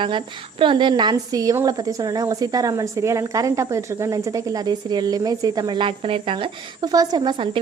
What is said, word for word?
அப்புறம் வந்து நான்சி இவங்களை பற்றி சொல்லணும்னா அவங்க சீதாராமன் சீரியல் அண்ட் கரண்ட்டாக போயிட்டுருக்கு நெஞ்சத்தை கில்லாதே சீரியல்லையுமே ஜீ தமிழில் ஆக்ட் பண்ணியிருக்காங்க. இப்போ ஃபர்ஸ்ட் டைமாக சன் டிவி